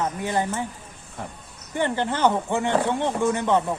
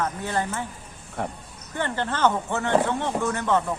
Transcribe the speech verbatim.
มีอะไรไหมครับเพื่อนกันห้าหกคนชะโงกดูในบอร์ดบอก